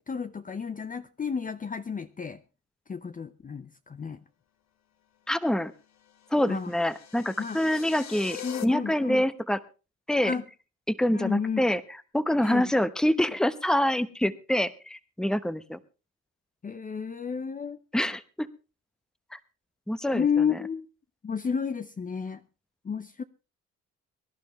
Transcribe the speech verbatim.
取るとか言うんじゃなくて、磨き始めてっていうことなんですかね。多分、そうですね。なんか靴磨きにひゃくえんですとかって行くんじゃなくて、僕の話を聞いてくださいって言って磨くんですよ。へえ。面白いですよね。面白いですね。面白い。